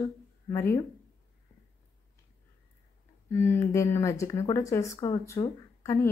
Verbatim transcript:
మరియు దీన్ని మజ్జిగని కూడా చేసుకోవచ్చు, కానీ